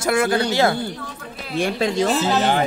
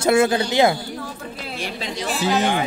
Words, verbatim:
चल कर दिया ये per dio